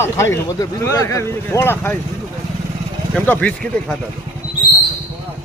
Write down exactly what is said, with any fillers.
ખાઈશું બધું બીજું થોડા ખાઈશું એમ તો બિસ્કીટ ખાતા